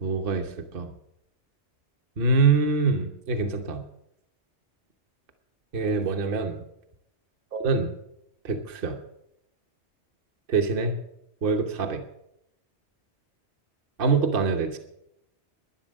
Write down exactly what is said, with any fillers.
뭐가 있을까? 음, 이게 괜찮다. 이게 뭐냐면, 너는 백수야. 대신에 월급 사백. 아무것도 안 해야 되지.